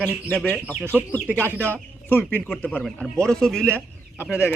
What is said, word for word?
নেবে আপনি সত্তর থেকে আশিটা ছবি প্রিন্ট করতে পারবেন। আর বড় ছবি হলে আপনি দেখেন